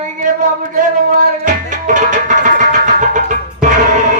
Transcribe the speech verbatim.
बाबू